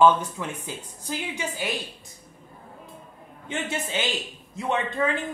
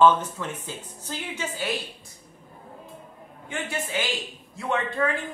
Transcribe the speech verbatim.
August twenty-sixth. So you're just eight. You're just eight. You are turning